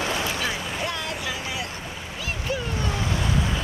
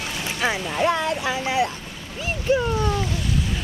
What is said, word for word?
a nadar, a nadar.